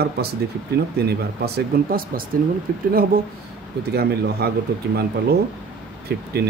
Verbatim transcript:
আর পাঁচ দি ফিফটিনক তিনিবাৰ পাঁচ এক গুণ পাঁচ পাঁচ তিনি গুণ ফিফটিনে হ'ব গতিকে আমি লহাগটো কিমান পালো ফিফটিন